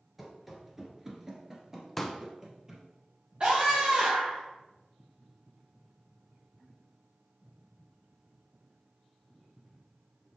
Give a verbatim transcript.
(no speech)